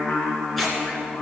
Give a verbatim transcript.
(no speech)